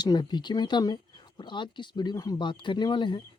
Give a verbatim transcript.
मैं पीके मेहता में, और आज की इस वीडियो में हम बात करने वाले हैं